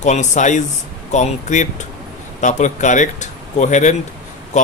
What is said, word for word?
concise, concrete, তারপরে correct, coherent,